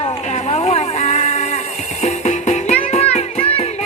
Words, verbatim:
แต่ว่าหัวตาน้ำหวานนั่นแห